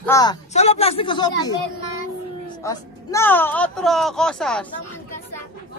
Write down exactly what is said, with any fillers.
Ah, solo plástico, Sophie. No, otro cosas.